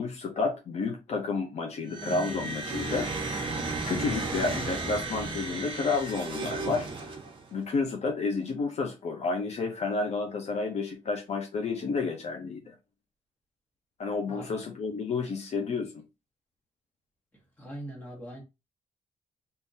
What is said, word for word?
Stat büyük takım maçıydı, Trabzon maçıydı. Küçücük bir yani deplasman tribünde Trabzonlular var. Bütün stat ezici Bursaspor. Aynı şey Fener, Galatasaray, Beşiktaş maçları için de geçerliydi. Hani o Bursasporluluğu hissediyorsun. Aynen abi, aynen.